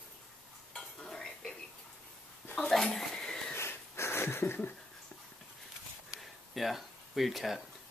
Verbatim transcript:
Alright, baby. All done. Yeah, weird cat.